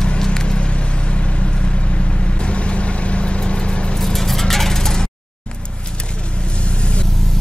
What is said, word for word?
(no speech)